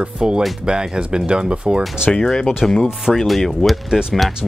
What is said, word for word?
full-length bag has been done before. So you're able to move freely with this Maxxable